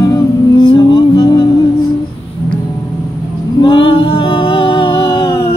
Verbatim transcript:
sa wakas.